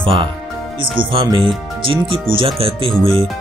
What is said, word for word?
गुफा। इस गुफा में जिन की पूजा करते हुए